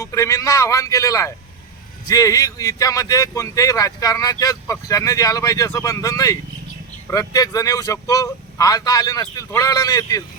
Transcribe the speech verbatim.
शिवप्रेमींना आवाहन केलेलं आहे, जेही याच्यामध्ये कोणत्याही राजकारणाच्याच पक्षांनी द्यायला पाहिजे असं बंधन नाही, प्रत्येक जण येऊ शकतो. आज तर आले नसतील, थोड्या वेळाने येतील.